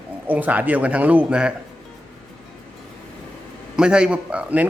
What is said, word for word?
องศาเดียวกันทั้งรูปนะฮะไม่ใช่เน้น